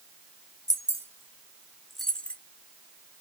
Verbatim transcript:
(no speech)